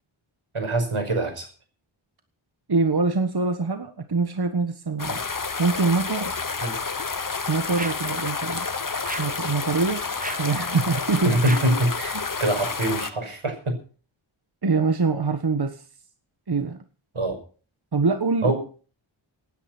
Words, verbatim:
انا حاسس ان انا كده هكسب. ايه، ولا شمس ولا سحابة؟ اكيد مفيش حاجة تانية في السماء. ممكن مطر. مطر تبقى مطر- مطر- مطرية. كده حرفين مش حرف. هي ماشية حرفين بس. ايه ده؟ اه. طب لا، قول. او